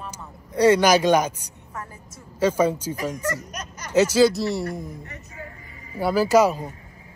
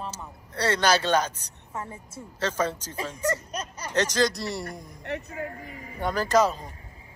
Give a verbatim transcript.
Mama. Hey, Naglat. Fan two. Hey, fan two, fan two. Echedi. Echedi. Ngamenka ho.